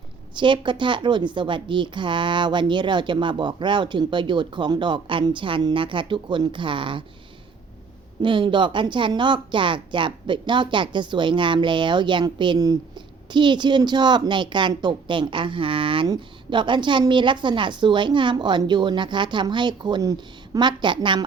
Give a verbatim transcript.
เชฟกระทะร่นสวัสดีค่ะวันนี้เราจะมาบอกเล่าถึงประโยชน์ของดอกอัญชันนะคะทุกคนค่ะหนึ่งดอกอัญชันนอกจากจะนอกจากจะสวยงามแล้วยังเป็นที่ชื่นชอบในการตกแต่งอาหารดอกอัญชันมีลักษณะสวยงามอ่อนโยนนะคะทำให้คนมักจะน